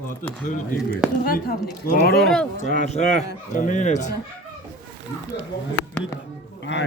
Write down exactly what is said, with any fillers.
Doğru. Sağ sağ. Tahmin et.